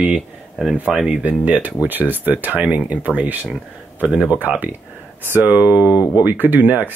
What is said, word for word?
and then finally the N I T, which is the timing information for the nibble copy. So what we could do next